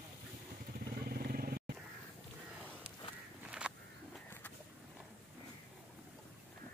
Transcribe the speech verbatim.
(no speech)